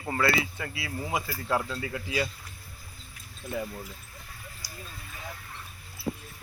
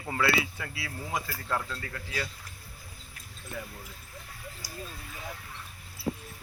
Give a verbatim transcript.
ਕੁੰਬੜੇ ਦੀ ਚੰਗੀ ਮੂੰਹ ਮੱਥੇ ਦੀ ਕਰ ਦਿੰਦੀ ਕੱਟੀ ਆ ਲੈ ਮੋੜ